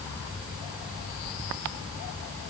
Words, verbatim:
(no speech)